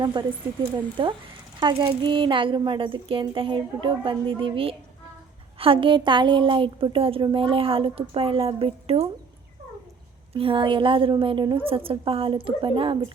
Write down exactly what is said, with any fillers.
ಪರಿಸ್ಥಿತಿ ಬಂತು. ಹಾಗಾಗಿ ನಾಗರು ಮಾಡೋದಕ್ಕೆ ಅಂತ ಹೇಳ್ಬಿಟ್ಟು ಬಂದಿದ್ದೀವಿ. ಹಾಗೆ ತಾಳಿ ಎಲ್ಲ ಇಟ್ಬಿಟ್ಟು ಅದ್ರ ಮೇಲೆ ಹಾಲು ತುಪ್ಪ ಎಲ್ಲ ಬಿಟ್ಟು ಎಲ್ಲಾದ್ರ ಮೇಲೂ ಸ್ವಲ್ಪ ಸ್ವಲ್ಪ ಹಾಲು ತುಪ್ಪನ ಬಿಟ್ಟು